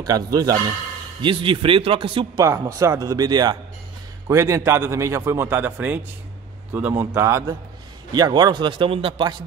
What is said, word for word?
Dos dois lados, né? Disco de freio troca-se o par, moçada, do B D A. Correia dentada também já foi montada à frente, toda montada. E agora, moçada, nós estamos na parte